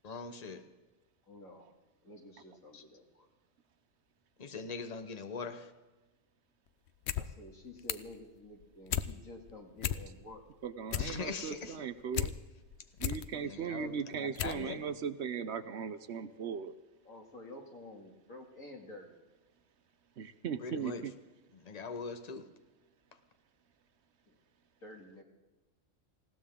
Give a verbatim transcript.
Wrong shit. No, niggas just don't get in water. You said niggas don't get in water? I said, she said niggas, niggas she just don't get in water. Fuck on, ain't no such thing, fool. When you can't swim, you just can't swim. Ain't no such thing that I can only swim forward. Oh, so your poem is broke and dirty. Pretty much. Nigga, I was too. Dirty nigga.